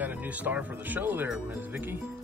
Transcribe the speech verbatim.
Got a new star for the show there, Miss Vicky.